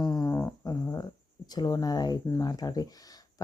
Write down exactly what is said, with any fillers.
ಚಲೋನ ಇದನ್ನ ಮಾಡ್ತಾಳೆ ರೀ.